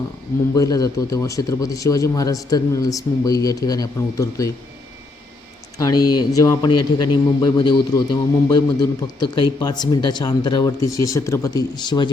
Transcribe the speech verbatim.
मुंबईला जातो तेव्हा छत्रपती शिवाजी महाराज टर्मिनल्स मुंबई या ठिकाणी आपण उतरतो आहे. आणि जेव्हा आपण या ठिकाणी मुंबईमध्ये उतरू तेव्हा मुंबईमधून फक्त काही पाच मिनटाच्या अंतरावरतीच छत्रपती शिवाजी